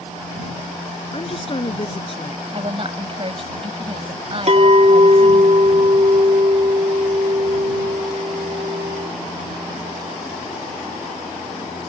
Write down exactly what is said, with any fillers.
I'm just on a visit to you. I will not encourage the impudence of either